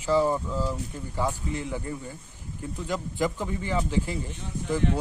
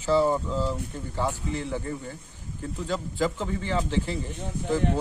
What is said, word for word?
और उनके विकास के लिए लगे हुए हैं। किंतु जब जब कभी भी आप देखेंगे तो